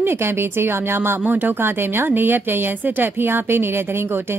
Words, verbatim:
နှစ်ကံပေးကျေးရွာများမှာမွန်ဒုက္ခသည်များနေရက်ပြန်ရန်စစ်တပ်ဖိအားပေးနေတဲ့သတင်းကိုတင်